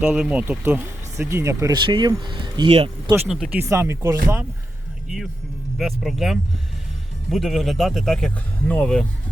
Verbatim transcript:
Далимо, тобто сидіння перешиємо, є точно такий самий кожзам і без проблем буде виглядати так, як нове.